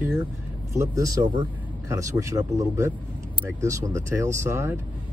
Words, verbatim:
here, flip this over, kind of switch it up a little bit, make this one the tail side,